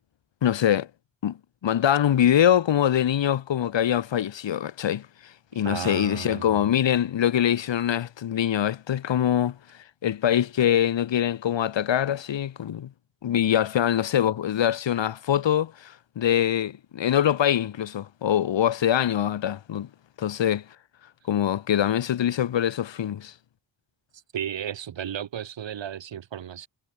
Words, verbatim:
no sé, m- mandaban un video como de niños como que habían fallecido, ¿cachai? Y no sé, y decían Ah, como, miren lo que le hicieron a estos niños, esto es como el país que no quieren como atacar así, como... y al final, no sé, pues, darse una foto de, en otro país incluso, o, o hace años atrás, ¿no? Entonces, como que también se utiliza para esos fines. sí, es súper loco eso de la desinformación.